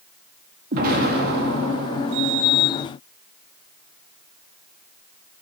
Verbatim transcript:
(no speech)